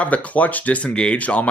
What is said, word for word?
have the clutch disengaged on my